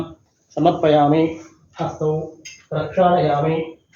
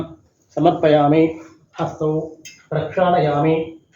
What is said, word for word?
समर्पयामि। हस्तौ प्रक्षालयामि।